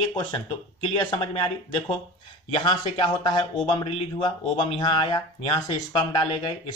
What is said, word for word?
ये क्वेश्चन तो क्लियर समझ में आ रही। देखो यहां से क्या होता है, ओवम रिलीज हुआ, ओवम यहां आया, यहां से स्पर्म डाले गए,